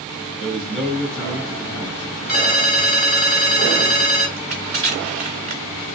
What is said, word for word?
There is no return to the past.